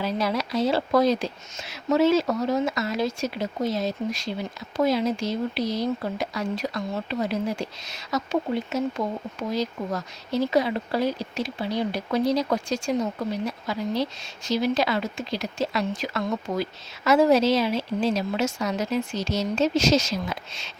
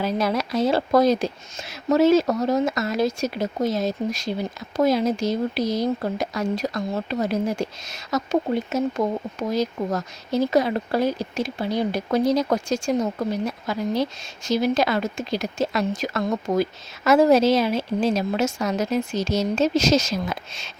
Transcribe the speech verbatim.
പറഞ്ഞാണ് അയാൾ പോയത്. മുറിയിൽ ഓരോന്ന് ആലോചിച്ച് കിടക്കുകയായിരുന്നു ശിവൻ. അപ്പോഴാണ് ദേവുട്ടിയെയും കൊണ്ട് അഞ്ജു അങ്ങോട്ട് വരുന്നത്. അപ്പു കുളിക്കാൻ പോ പോയേക്കുക എനിക്ക് അടുക്കളയിൽ ഇത്തിരി പണിയുണ്ട്, കുഞ്ഞിനെ കൊച്ചച്ച് നോക്കുമെന്ന് പറഞ്ഞ് ശിവൻ്റെ അടുത്ത് കിടത്തി അഞ്ജു അങ്ങ് പോയി. അതുവരെയാണ് ഇന്ന് നമ്മുടെ സാന്ത്വനം സീരിയലിൻ്റെ വിശേഷങ്ങൾ.